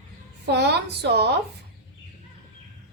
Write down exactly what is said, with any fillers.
forms of